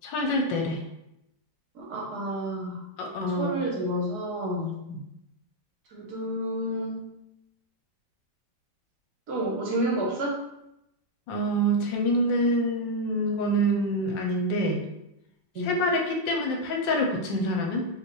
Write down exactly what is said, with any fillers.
철들 때래. 아 아 어어. 철을 들어서 두둔. 또 뭐 재밌는 거 없어? 어 재밌는 거는 아닌데 세 응. 발의 피 때문에 팔자를 고친 사람은?